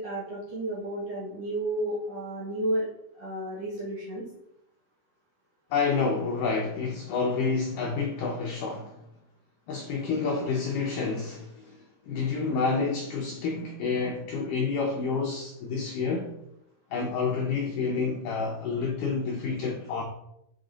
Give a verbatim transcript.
uh, talking about uh, new uh, newer uh, resolutions. I know, right? It's always a bit of a shock. Uh, Speaking of resolutions, did you manage to stick uh, to any of yours this year? I'm already feeling uh, a little defeated on.